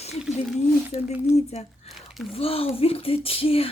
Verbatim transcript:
Дивіться, дивіться. Вау, він тече.